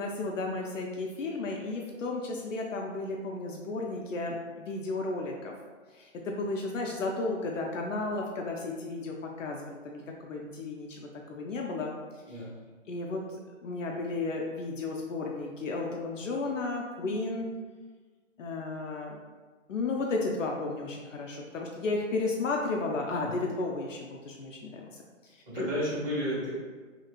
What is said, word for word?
Носил домой всякие фильмы, и в том числе там были, помню, сборники видеороликов. Это было еще, знаешь, задолго до каналов, когда все эти видео показывали, там никакого эм ти ви, ничего такого не было. Yeah. И вот у меня были видеосборники Элтона Джона, Queen. Э, ну, вот эти два помню очень хорошо, потому что я их пересматривала. А, Дэвид Боуи еще был, тоже мне очень нравился. Но тогда еще были